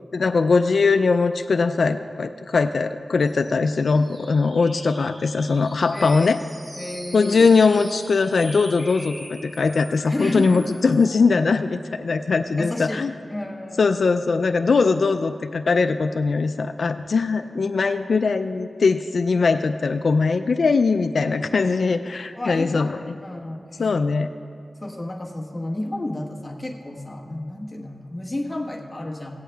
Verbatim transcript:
で、なんかご自由にお持ちくださいとか言って書いてくれてたりするおあのお家とかあってさ、その葉っぱをね、ご自由にお持ちください、どうぞどうぞとかって書いてあってさ、本当に持ってってほしいんだな、みたいな感じでさ、優しい。うん。そうそうそう、なんかどうぞどうぞって書かれることによりさ、あ、じゃあにまいぐらいって言いつつにまい取ったらごまいぐらいみたいな感じになりそうだね。うん。そうね。そうそう、なんかさ、その日本だとさ、結構さ、ななんていうんだろうな、無人販売とかあるじゃん。